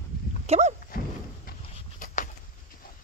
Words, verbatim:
Come on.